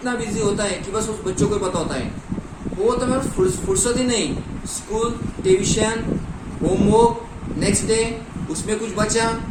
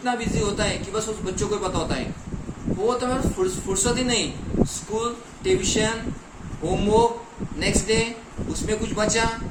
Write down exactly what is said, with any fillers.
इतना बिजी होता है कि बस उस बच्चों को पता होता है, वो तो मैं फुर्सत ही नहीं। School, tuition, homework, next day उसमें कुछ बचा